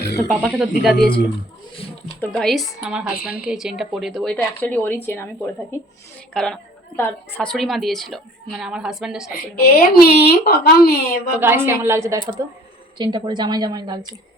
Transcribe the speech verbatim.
তোর পাপাকে তো দিদা দিয়েছিল। তো গাইস আমার হাজব্যান্ডকে এই চেনটা পরিয়ে দেবো। এটা অ্যাকচুয়ালি ওরই চেন, আমি পরে থাকি, কারণ তার শাশুড়ি মা দিয়েছিল, মানে আমার হাজব্যান্ডের শাশুড়ি মা। তো গাইস কেমন লাগছে দেখো তো, চেনটা পরে জামাই জামাই লাগছে।